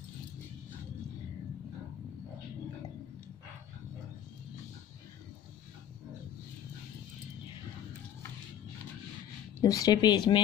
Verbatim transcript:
दूसरे पेज में